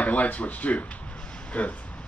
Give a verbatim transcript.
A light switch too, because